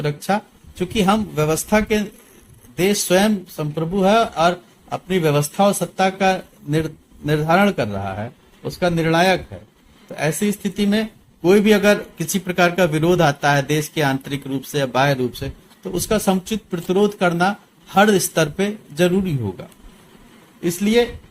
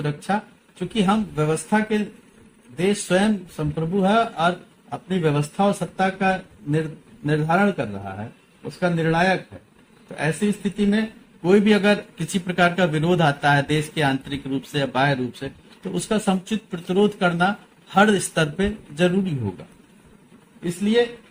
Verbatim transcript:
सुरक्षा, चूंकि हम व्यवस्था के देश स्वयं संप्रभु है और अपनी व्यवस्था और सत्ता का निर, निर्धारण कर रहा है, उसका निर्णायक है। तो ऐसी स्थिति में कोई भी अगर किसी प्रकार का विरोध आता है देश के आंतरिक रूप से या बाह्य रूप से, तो उसका समुचित प्रतिरोध करना हर स्तर पे जरूरी होगा। इसलिए